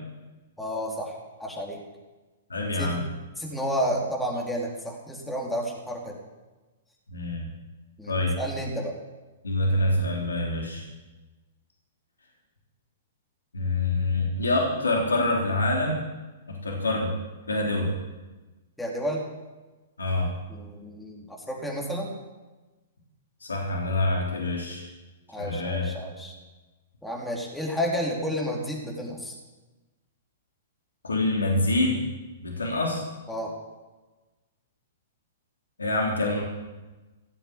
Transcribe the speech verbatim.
اه صح، عاش عليك. عيب يا نسيت عم. نسيت ان هو طبعا مجالك، صح، لسه كده ما تعرفش الحركه دي. مم. مم. طيب، اسالني انت بقى. اجيب لك انا سؤال بقى يا باشا. مم. ايه اكتر قارة في العالم، اكتر قارة فيها دول؟ يا دول. اه. مم. افريقيا مثلا. صح، الله ينور عليك يا باشا. عاش عاش تمام. عاش. يا عم ماشي، ايه الحاجه اللي كل ما تزيد بتنقص؟ كل ما تزيد بتنقص. اه. ايه يا عم الكلام ده؟